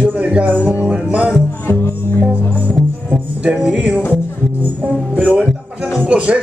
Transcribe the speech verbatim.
de cada uno, hermano, de mío, pero él está pasando un proceso.